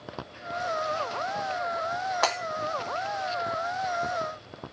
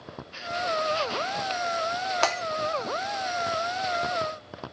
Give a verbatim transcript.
(no speech)